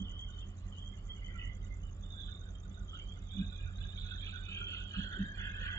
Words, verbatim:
(no speech)